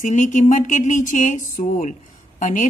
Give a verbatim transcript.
ની કિંમત કેટલી છે? સોળ અને